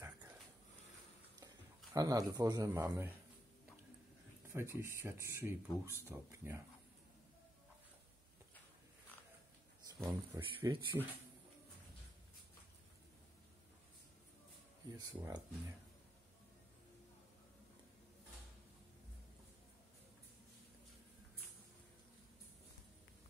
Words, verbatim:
Tak. A na dworze mamy dwadzieścia trzy i pół stopnia. Słonko świeci. Jest ładnie.